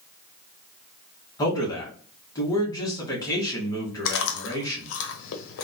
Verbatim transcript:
Told her that. The word justification moved her admiration.